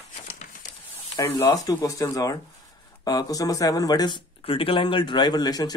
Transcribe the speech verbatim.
And last two questions are uh, question number seven, what is critical angle drive relationship